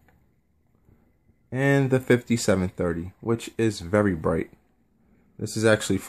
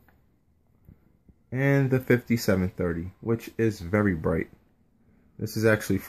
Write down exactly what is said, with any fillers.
and the fifty-seven thirty, which is very bright. This is actually